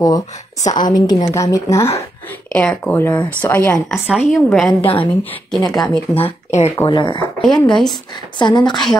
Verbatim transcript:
po sa aming ginagamit na air color. So, ayan, asahi yung brand ng aming ginagamit na air color. Ayan guys, sana nakahelp